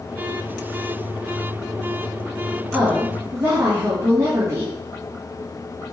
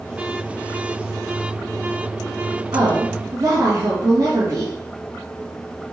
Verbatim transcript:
Oh, that I hope will never be.